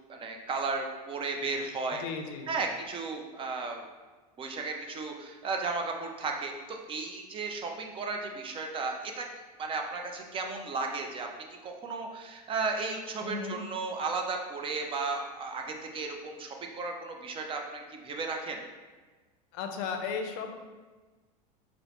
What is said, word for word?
মানে কালার পরে বের হয়। জি, জি। হ্যাঁ, কিছু আ বৈশাখের কিছু আ জামাকাপড় থাকে। তো এই যে শপিং করার যে বিষয়টা, এটা মানে আপনার কাছে কেমন লাগে? যে আপনি কি কখনো আ এই হু, উৎসবের হু। জন্য আলাদা করে বা আ আগে থেকে এরকম শপিং করার কোন বিষয়টা আপনার কি ভেবে রাখেন? আচ্ছা, এইসব